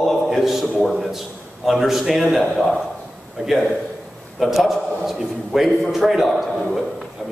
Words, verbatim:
All of his subordinates understand that doctrine. Again, the touch points, if you wait for TRADOC to do it,